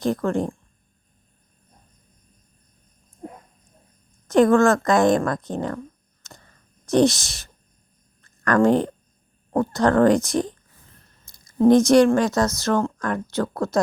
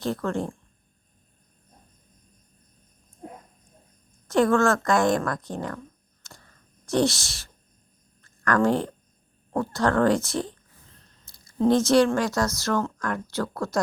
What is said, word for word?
কী করি, যেগুলো গায়ে মাখি না। চিস আমি উদ্ধার হয়েছি নিজের মেধাশ্রম আর যোগ্যতা